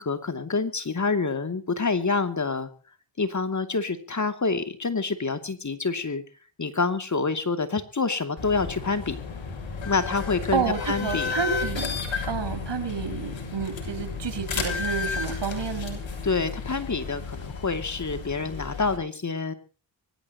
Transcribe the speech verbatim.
个可能跟其他人不太一样的地方呢，就是他会真的是比较积极，就是你刚所谓说的，他做什么都要去攀比。那他会跟人家哦，这个攀比。攀比哦，攀比，嗯，就是具体指的是什么方面呢？对，他攀比的可能会是别人拿到的一些